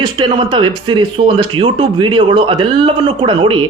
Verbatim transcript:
ಇಷ್ಟ ಎನ್ನುವಂಥ web series, ಒಂದಷ್ಟು ಯೂಟ್ಯೂಬ್ ವಿಡಿಯೋಗಳು ಅದೆಲ್ಲವನ್ನು ಕೂಡ ನೋಡಿ